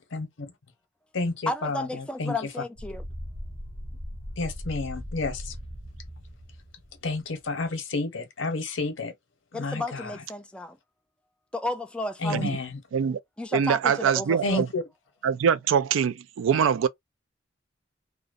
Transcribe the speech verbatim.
Thank you. Thank you, I don't know if that makes Father. sense what Thank I'm you, Father. saying to you. Yes, ma'am. Yes. Thank you, Father. I receive it. I receive it. It's My about to make God. sense now. The overflow is found you. Amen. And, You shall and tap as, into the as, you are, overflow. Thank you. as you are talking, woman of God,